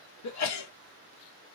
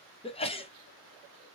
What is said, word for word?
(no speech)